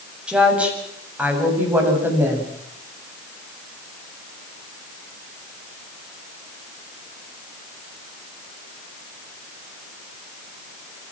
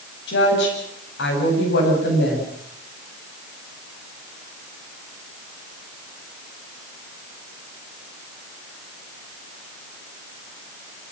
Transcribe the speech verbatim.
Judge, I will be one of the men.